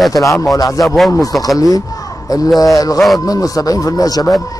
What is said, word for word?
العامة والأحزاب والمستقلين الغرض منه سبعين في المية شباب.